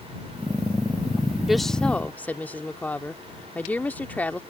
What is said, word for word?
"Just so," said Missus Micawber. "My dear Mister Traddle,